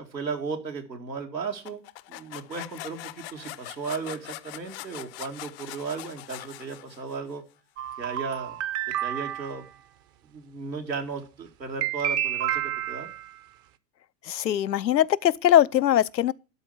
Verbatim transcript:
¿Fue la gota que colmó al vaso? ¿Me puedes contar un poquito si pasó algo exactamente o cuándo ocurrió algo en caso de que haya pasado algo que haya, que te haya hecho no, ya no t- perder toda la tolerancia que te quedaba? Sí, imagínate que es que la última vez que nos